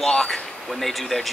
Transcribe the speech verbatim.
block when they do their